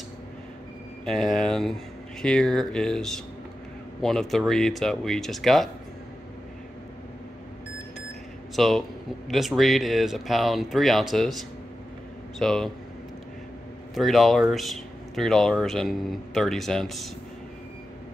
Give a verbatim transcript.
And here is one of the reeds that we just got. So this reed is a pound, three ounces. So three dollars, three dollars and thirty cents.